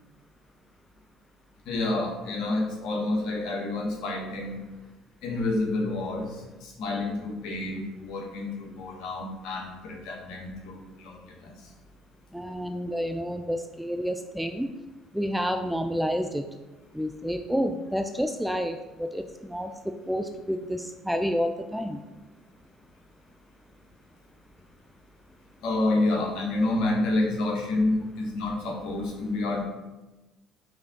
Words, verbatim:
Yeah, you know, it's almost like everyone's fighting invisible wars, smiling through pain, working through boredom, and pretending through loneliness. And uh, you know, the scariest thing, we have normalized it. We say, oh, that's just life, but it's not supposed to be this heavy all the time. Oh, yeah, and you know, mental exhaustion is not supposed to be our